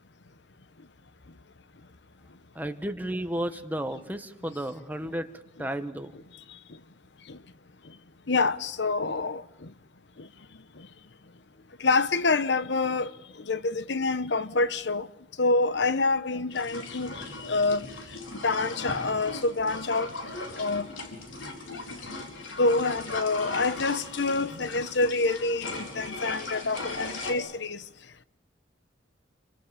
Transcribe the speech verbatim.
I did rewatch The Office for the hundredth time though. Yeah, so classic I love uh, revisiting and comfort show. So I have been trying to uh, branch uh, so branch out uh, though and uh, I just uh, finished a really intense and a documentary series.